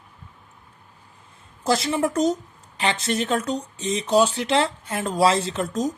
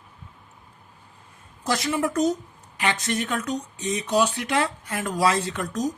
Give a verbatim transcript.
Question number two, x is equal to a cos theta and y is equal to